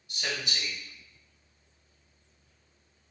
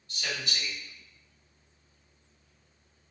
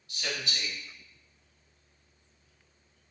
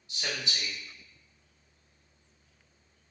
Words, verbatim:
seventeen.